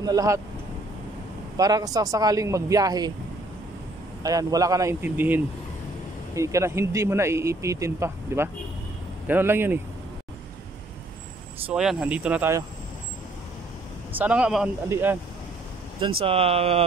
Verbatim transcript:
na lahat para sa sakaling magbiyahe, ayan, wala ka na intindihin, hindi mo na iipitin pa, di ba? Ganun lang yun eh. So ayan, andito na tayo. Sana nga, ayan, dyan sa